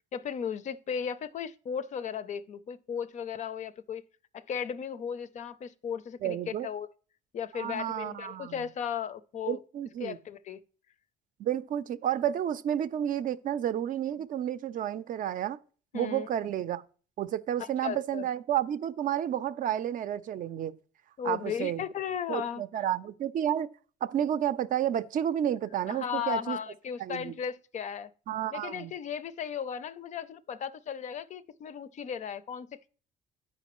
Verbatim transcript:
या फिर म्यूजिक पे, या फिर कोई स्पोर्ट्स वगैरह देख लूं, कोई कोच वगैरह हो, या फिर कोई एकेडमी हो जिस जहाँ पे स्पोर्ट्स, जैसे वेरी क्रिकेट गुड। है हो, या फिर बैडमिंटन, कुछ हाँ ऐसा हो बिल्कुल इसकी ठीक, एक्टिविटी। बिल्कुल ठीक। और बताओ उसमें भी तुम ये देखना, जरूरी नहीं है कि तुमने जो ज्वाइन कराया वो वो हम्म। कर लेगा। हो सकता है उसे ना अच्छा अच्छा। पसंद आए, तो अभी तो तुम्हारे बहुत ट्रायल एंड एरर चलेंगे। ओ आप उसे भाई कोच में हाँ। करा लो, क्योंकि यार अपने को क्या पता, या बच्चे को भी नहीं पता ना उसको क्या हाँ चीज हाँ, कि पसंद उसका आएगी। इंटरेस्ट क्या है। लेकिन एक हाँ चीज ये भी सही होगा ना कि मुझे एक्चुअली पता तो चल जाएगा कि ये किसमें रुचि ले रहा है, कौन से